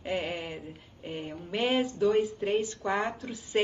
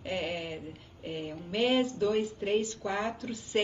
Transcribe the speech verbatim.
é, é, um mês, dois, três, quatro, seis.